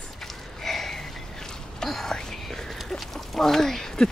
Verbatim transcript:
Why?